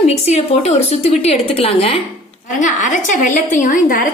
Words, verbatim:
மிக்சியில போட்டு ஒரு சுத்து விட்டு எடுத்துக்கலாங்க. பாருங்க, அரைச்ச வெள்ளத்தையும் இந்த அரை